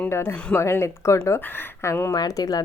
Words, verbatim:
ನನ್ನ ಮಗಳನ್ನ ಎತ್ಕೊಂಡು ಹಂಗೆ ಮಾಡ್ತಿದ್ಲು.